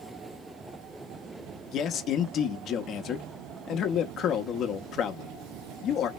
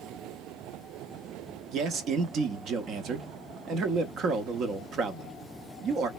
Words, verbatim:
Yes, indeed, Jill answered, and her lip curled a little proudly. You are